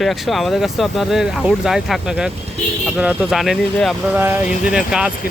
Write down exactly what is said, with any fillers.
একশো আমাদের কাছে তো আপনাদের আউট যাই থাক না কেন আপনারা তো জানেনই যে আপনারা ইঞ্জিনের কাজ